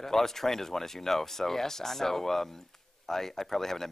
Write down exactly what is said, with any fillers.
Well, I was trained as one, as you know. So, yes, I know. So um, I, I probably have an